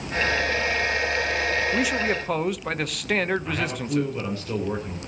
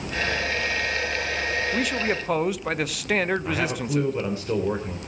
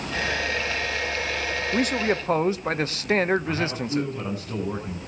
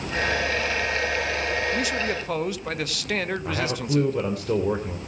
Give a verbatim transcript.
We shall be opposed by the standard resistances. I have a clue, but I'm still working.